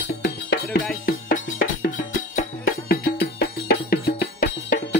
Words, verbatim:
Aduh guys.